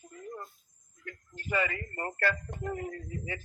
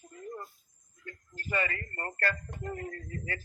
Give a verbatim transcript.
పూజారి no caste